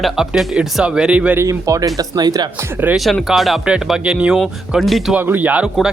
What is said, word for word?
Update it's a very very important ಸ್ನೇಹಿತರೆ. Ration card update ಬಗ್ಗೆ ನೀವು ಖಂಡಿತವಾಗ್ಲೂ ಯಾರು ಕೂಡ